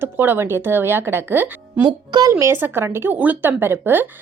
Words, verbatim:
போட வேண்டிய தேவையாக கிடக்கு. முக்கால் மேசக்கரண்டிக்கு உளுத்தம் பருப்பு,